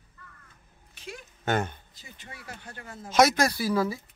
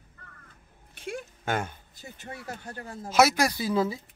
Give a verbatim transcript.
키? 예. 저, 저희가 가져갔나 봐요. 하이패스 있는데?